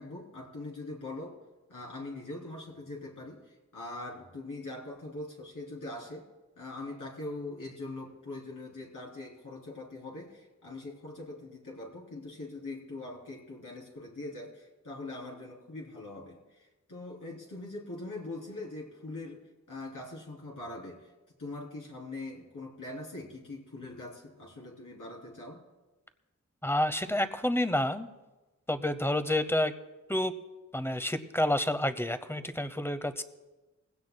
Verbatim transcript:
আর তুমি যদি বলো আহ, আমি নিজেও তোমার সাথে যেতে পারি। আর তুমি যার কথা বলছো সে যদি আসে, আহ, আমি তাকেও এর জন্য প্রয়োজনীয় যে তার যে খরচপাতি হবে আমি সেই খরচপাতি দিতে পারবো, কিন্তু সে যদি একটু আমাকে একটু ম্যানেজ করে দিয়ে যায় তাহলে আমার জন্য খুবই ভালো হবে। তো এই যে তুমি যে প্রথমে বলছিলে যে ফুলের আহ, গাছের সংখ্যা বাড়াবে, তো তোমার কি সামনে কোনো প্ল্যান আছে কি কি ফুলের গাছ আসলে তুমি বাড়াতে চাও? আহ সেটা এখনই না, তবে ধরো যে এটা একটু মানে শীতকাল আসার আগে, এখনই ঠিক আমি ফুলের গাছ